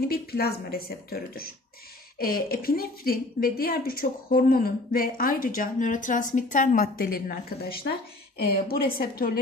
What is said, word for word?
bir plazma reseptörüdür. Epinefrin ve diğer birçok hormonun ve ayrıca nörotransmitter maddelerin arkadaşlar bu reseptörleri